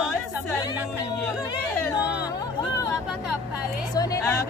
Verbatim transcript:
Salut. Non, vous ne pourrez pas t'en parler.